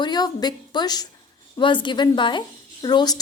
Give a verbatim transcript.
The story of Big Push was given by Roasted